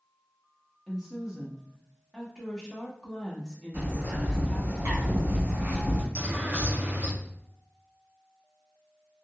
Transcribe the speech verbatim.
And Susan, after a sharp glance into the first